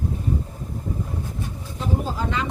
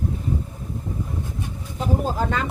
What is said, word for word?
ต้องลวกเอาน้ำ